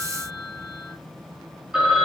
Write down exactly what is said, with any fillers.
(no speech)